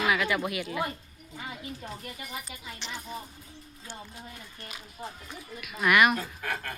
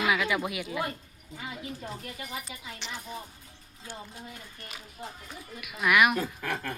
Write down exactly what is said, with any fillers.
มาก็จะบ่เห็ดเลยอ้าวกินจอกเดียวจะวัดจะไทยมาพอยอมเลยเกะมันก็อึดอึดอ้าว